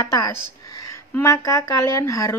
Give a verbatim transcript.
atas, maka kalian harus